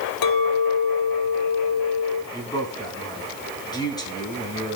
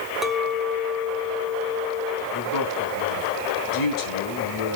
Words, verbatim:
You've both got my duty and your